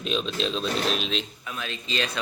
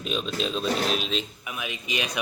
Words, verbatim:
દીવાબત્તી અગરબત્તી કરી લીધી. અમારી કિયા